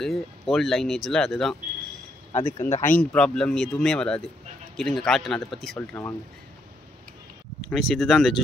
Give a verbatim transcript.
Volt லைனேஜில் அதுதான். அதுக்கு அந்த ஹைண்ட் ப்ராப்ளம் எதுவுமே வராது. இருங்க காட்டுறேன், அதை பற்றி சொல்கிறேன் வாங்க. இதுதான் அந்த